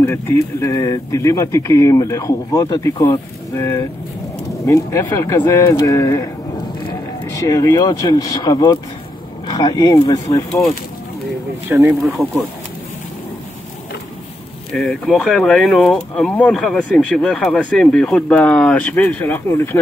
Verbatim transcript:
לטילים עתיקים, לחורבות עתיקות, זה מין אפר כזה, זה שאריות של שכבות חיים ושריפות משנים רחוקות. כמו כן ראינו המון חרסים, שברי חרסים, בייחוד בשביל שהלכנו לפני